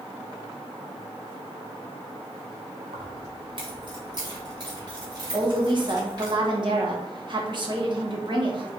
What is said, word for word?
Old Louisa, the lavandera, had persuaded him to bring it